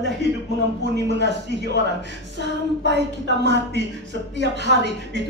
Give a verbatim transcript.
hidup mengampuni, mengasihi orang sampai kita mati setiap hari itu